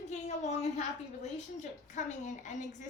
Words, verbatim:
getting along and happy relationship coming in and existing